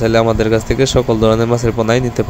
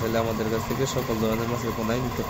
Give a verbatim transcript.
তাহলে আমাদের কাছ থেকে সকল ধরনের মাছের পোনাই নিতে